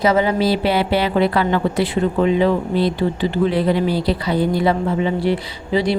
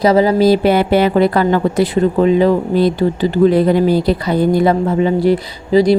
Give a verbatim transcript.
সকালবেলা মেয়ে প্যাঁ প্যাঁ করে কান্না করতে শুরু করলেও মেয়ে দুধ দুধ গুলে এখানে মেয়েকে খাইয়ে নিলাম। ভাবলাম যে যদি